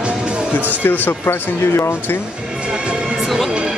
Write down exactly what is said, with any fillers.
It's still surprising you, your own team? So what?